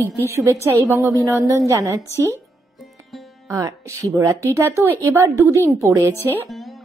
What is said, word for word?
প্রীতি শুভেচ্ছা এবং অভিনন্দন জানাচ্ছি। আর শিবরাত্রিটা তো এবার দুদিন পড়েছে,